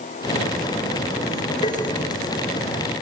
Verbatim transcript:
(no speech)